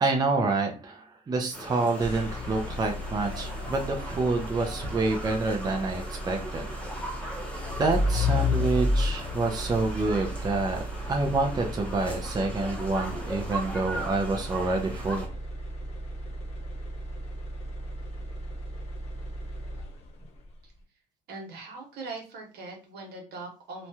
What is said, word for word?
I know, right? The stall didn't look like much, but the food was way better than I expected. That sandwich was so good that I wanted to buy a second one even though I was already full. And how could I forget when the duck om-